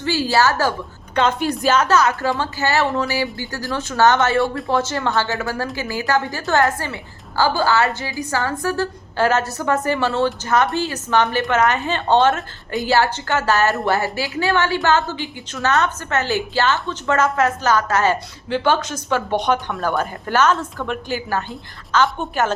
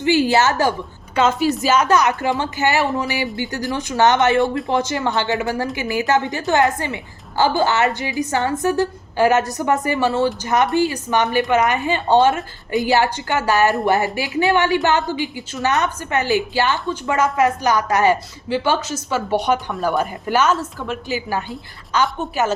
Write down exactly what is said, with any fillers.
तेजस्वी यादव काफ़ी ज़्यादा आक्रामक है। उन्होंने बीते दिनों चुनाव आयोग भी पहुंचे, महागठबंधन के नेता भी थे। तो ऐसे में अब आरजेडी सांसद राज्यसभा से मनोज झा भी इस मामले पर आए हैं और याचिका दायर हुआ है। देखने वाली बात होगी कि चुनाव से पहले क्या कुछ बड़ा फैसला आता है। विपक्ष इस पर बहुत हमलावर है। फिलहाल इस खबर के लिए इतना ही। आपको क्या लगता है?